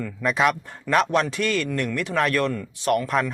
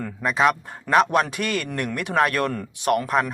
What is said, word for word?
นะครับณวันที่หนึ่งมิถุนายนสองพัน